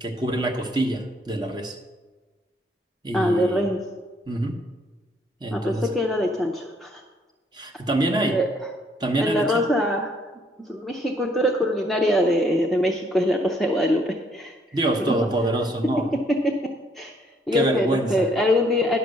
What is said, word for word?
que cubre la costilla de la res. Ah, de Y, res. ujú. Ah, pensé que Entonces, era de chancho. también hay, Eh, también hay En la de cha- rosa, mi cultura culinaria de, de México es la rosa de Guadalupe. Dios Pero no sé. todopoderoso, no, qué Yo sé, no vergüenza. sé. Algún día,